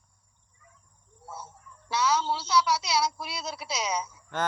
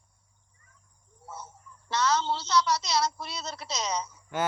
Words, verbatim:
நான் முழுசா பார்த்து எனக்கு புரியுது இருக்கட்டு.